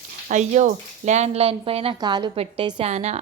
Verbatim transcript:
అయ్యో land line పైన కాలు పెట్టేశానా